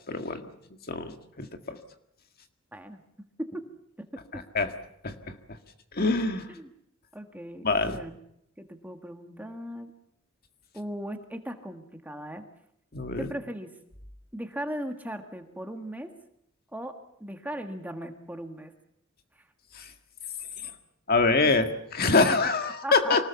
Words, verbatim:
Pero bueno, son artefactos. Bueno. Ok. Vale. ¿Qué te puedo preguntar? Uh, esta es complicada, ¿eh? ¿Qué preferís? ¿Dejar de ducharte por un mes o dejar el internet por un mes? A ver.